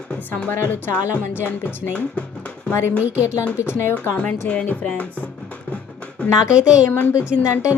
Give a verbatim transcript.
సంబరాలు చాలా మంచిగా అనిపించినాయి. మరి మీకు ఎట్లా అనిపించినాయో కామెంట్ చేయండి ఫ్రెండ్స్. నాకైతే ఏమనిపించిందంటే